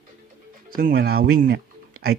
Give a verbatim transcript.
ซึ่งเวลาวิ่งเนี่ยไอ้